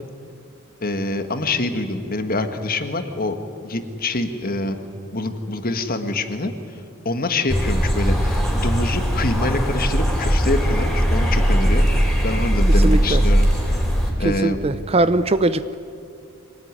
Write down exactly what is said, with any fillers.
Ee, ama şeyi duydum. Benim bir arkadaşım var. O ye- şey e, Bul- Bulgaristan göçmeni. Onlar şey yapıyormuş böyle domuzu kıymayla karıştırıp köfte yapıyormuş. Onu çok öneriyor. Ben bunu da denemek Kesinlikle. istiyorum. Ee, Kesinlikle. Karnım çok acıktı.